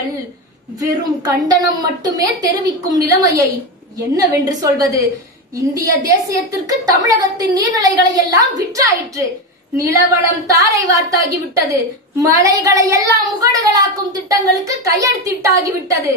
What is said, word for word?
வெறும் கண்டனம் மட்டுமே தெரிவிக்கும் நிலைமையை என்னவென்று சொல்வது? இந்திய தேசியத்திற்கு தமிழகத்தின் நீர்நிலைகளை எல்லாம் விற்றாயிற்று. நிலவளம் தாரை வார்த்தாகிவிட்டது. மலைகளை எல்லாம் முகடுகளாக்கும் திட்டங்களுக்கு கையெழுத்திட்டாகிவிட்டது.